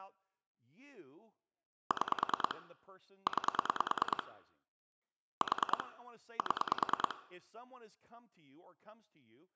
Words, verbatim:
about you than the person you're criticizing. I want, I want to say this to you. If someone has come to you or comes to you